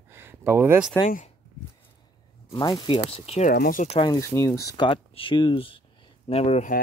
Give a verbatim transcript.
But with this thing, my feet are secure. I'm also trying this new Scott shoes. Never had